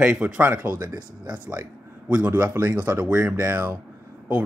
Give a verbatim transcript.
pay for trying to close that distance. That's like what he's gonna do. I feel like he's gonna start to wear him down